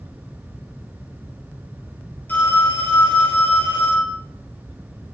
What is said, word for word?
(no speech)